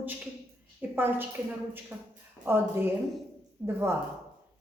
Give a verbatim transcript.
ручки і пальчики на ручках. Один, два,